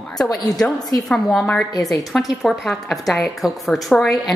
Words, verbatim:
So what you don't see from Walmart is a twenty-four pack of Diet Coke for Troy and